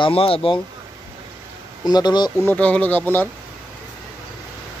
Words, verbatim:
নামা এবং উন্নত হলো উন্নত হলো আপনার